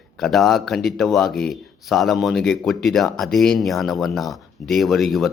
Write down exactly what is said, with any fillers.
ಕಡಾಖಂಡಿತವಾಗಿ ಸಾಲಮೋನಿಗೆ ಕೊಟ್ಟಿದ್ದ ಅದೇ ಜ್ಞಾನವನ್ನು ದೇವರು ಇವತ್ತು